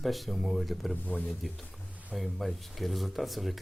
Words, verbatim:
Безпечні умови для перебування діток. Маючи такий результат, це вже